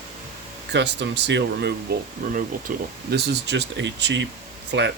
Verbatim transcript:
custom seal removable removal tool. This is just a cheap flat